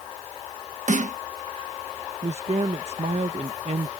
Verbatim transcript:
Miss Graham smiled and, and